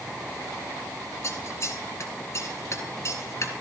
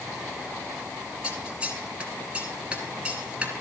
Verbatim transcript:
(no speech)